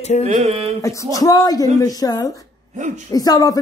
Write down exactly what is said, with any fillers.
Two. It's trying, Michelle. Is that